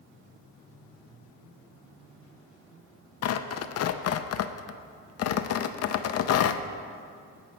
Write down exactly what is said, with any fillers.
(no speech)